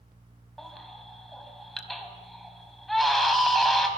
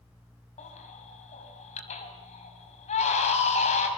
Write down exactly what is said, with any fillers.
(no speech)